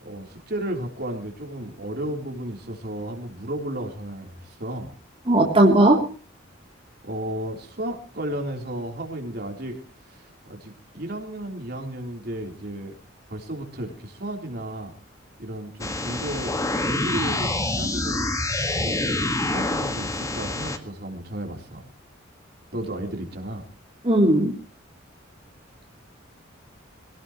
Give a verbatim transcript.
어, 숙제를 갖고 왔는데 조금 어려운 부분이 있어서 한번 물어보려고 전화했어. 어, 어떤 거? 어, 수학 관련해서 하고 있는데 아직 아직 일 학년, 이 학년인데 이제 벌써부터 이렇게 수학이나 이런 좀 공부를 해야 되는 싶어서 한번 전화해봤어. 너도 아이들 있잖아. 응.